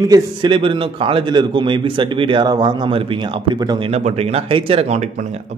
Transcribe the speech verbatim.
In case சில பேர் இன்னும் காலேஜில் இருக்கும் மேபி சர்டிஃபிகேட் யாராவது வாங்காமல் இருப்பீங்க, அப்படிப்பட்டவங்க என்ன பண்ணுறீங்கன்னா ஹெச்ஆரை காண்டாக்ட் பண்ணுங்கள்.